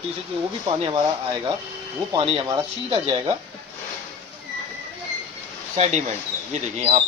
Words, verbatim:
से जो भी पानी हमारा आएगा वो पानी हमारा सीधा जाएगा सेडिमेंट में। ये देखिए यहाँ पर